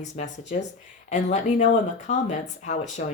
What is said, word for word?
these messages, and let me know in the comments how it's showing